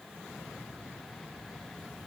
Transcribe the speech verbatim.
(no speech)